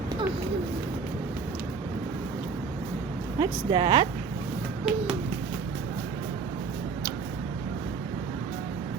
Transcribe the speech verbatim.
What's that?